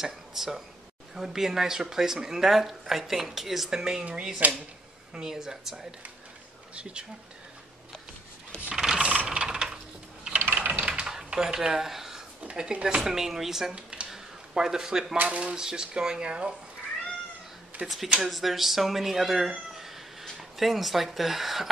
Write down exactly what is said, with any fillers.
So that would be a nice replacement, and that, I think, is the main reason Mia's outside. She trapped. But uh, I think that's the main reason why the flip model is just going out. It's because there's so many other things like the